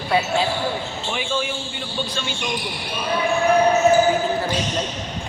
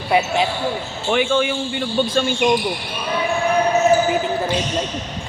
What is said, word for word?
Pet-pet mo. O ikaw yung binugbog sa may sogo. Beating the red light.